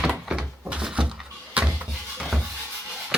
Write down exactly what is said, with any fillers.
(no speech)